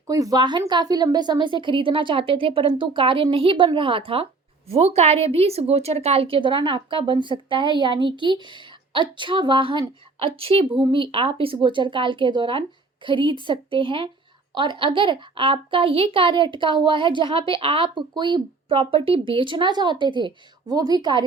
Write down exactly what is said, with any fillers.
कोई वाहन काफी लंबे समय से खरीदना चाहते थे परंतु कार्य नहीं बन रहा था, वो कार्य भी इस गोचर काल के दौरान आपका बन सकता है। यानी कि अच्छा वाहन, अच्छी भूमि आप इस गोचर काल के दौरान खरीद सकते हैं। और अगर आपका ये कार्य अटका हुआ है जहाँ पे आप कोई प्रॉपर्टी बेचना चाहते थे, वो भी कार्य